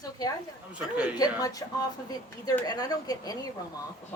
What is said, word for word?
It's okay. I, I, was okay, I don't get yeah. much off of it either, and I don't get any aroma off of it.